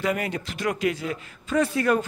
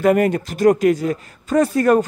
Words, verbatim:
그다음에 이제 부드럽게 이제 플라스틱하고